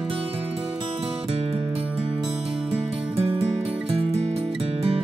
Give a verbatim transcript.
(no speech)